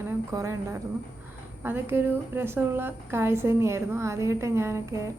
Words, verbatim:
അങ്ങനെ കുറേ ഉണ്ടായിരുന്നു. അതൊക്കെ ഒരു രസമുള്ള കാഴ്ച തന്നെയായിരുന്നു. ആദ്യമായിട്ട് ഞാനൊക്കെ